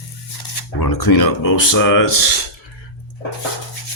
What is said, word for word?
We're going to clean up both sides.